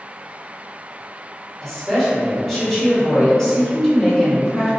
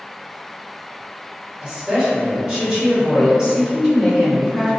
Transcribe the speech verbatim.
especially should she avoid seeking to make any practical